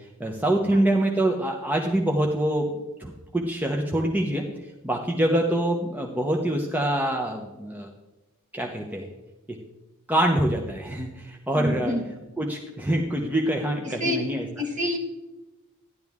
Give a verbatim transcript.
अ, south India में तो आ आज भी बहुत वो छ कुछ शहर छोड़ दीजिए, बाकी जगह तो अ, बहुत ही उसका अ, क्या कहते हैं, एक कांड हो जाता है और हुँ, हुँ। कुछ कुछ भी कहाँ कहीं इसे नहीं ऐसा। इसीलिए